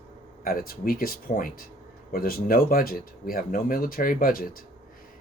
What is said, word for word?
at its weakest point, where there's no budget, we have no military budget,